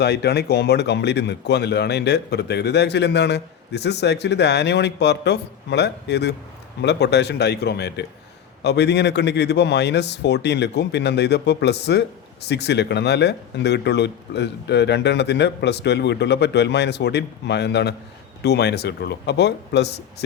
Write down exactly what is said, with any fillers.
ആയിട്ടാണ് ഈ compound complete നിൽക്കുക എന്നുള്ളതാണ് ഇതിൻ്റെ പ്രത്യേകത. ഇത് ആക്ച്വലി എന്താണ്, this is actually the anionic part of നമ്മളെ ഏത് നമ്മളെ പൊട്ടാഷ്യം ഡൈക്രോമേറ്റ്. അപ്പോൾ ഇതിങ്ങനെ നിൽക്കുന്നുണ്ടെങ്കിൽ ഇതിപ്പോൾ മൈനസ് ഫോർട്ടീനിലേക്കും പിന്നെ എന്താ ഇതിപ്പോൾ പ്ലസ് സിക്സിലേക്കണം, എന്നാലേ എന്ത് കിട്ടുള്ളൂ, രണ്ടെണ്ണത്തിൻ്റെ പ്ലസ് ട്വൽവ് കിട്ടുള്ളൂ. അപ്പോൾ ട്വൽവ് മൈനസ് ഫോർട്ടീൻ എന്താണ് ടു മൈനസ് കിട്ടുള്ളൂ. അപ്പോൾ പ്ലസ്